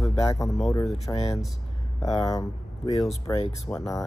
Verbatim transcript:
Put it back on the motor, the trans, um, wheels, brakes, whatnot.